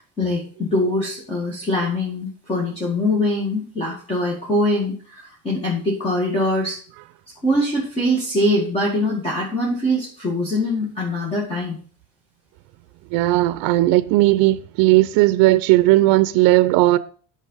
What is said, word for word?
like doors uh, slamming, furniture moving, laughter echoing in empty corridors. School should feel safe, but you know that one feels frozen in another time. Yeah, and like maybe places where children once lived or